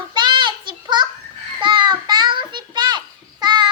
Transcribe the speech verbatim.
แปดสิบหกสองเก้าสิบแปด